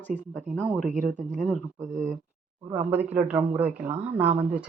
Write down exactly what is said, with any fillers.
Season பார்த்திங்கன்னா ஒரு இருபத்தஞ்சிலேருந்து ஒரு முப்பது ஒரு ஐம்பது கிலோ ட்ரம் கூட வைக்கலாம். நான் வந்து வச்சுருக்கேன்